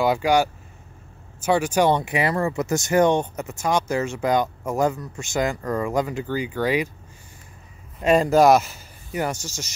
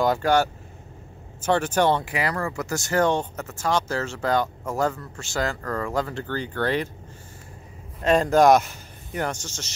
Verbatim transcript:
I've got, it's hard to tell on camera, but this hill at the top there is about eleven percent or eleven degree grade. And, uh, you know, it's just a